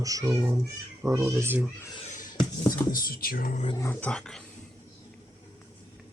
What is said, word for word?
Шолом, пару разів. Це не суттєво видно так.